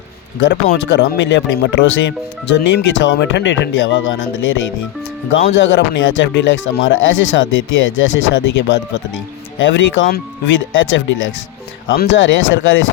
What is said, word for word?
घर पहुंचकर हम मिले अपनी मटरों से, जो नीम की छांव में ठंडी ठंडी हवा का आनंद ले रही थी। गांव जाकर अपनी एच एफ डीलक्स हमारा ऐसे साथ देती है जैसे शादी के बाद पत्नी। एवरी काम विद एच एफ डीलक्स। हम जा रहे हैं सरकारी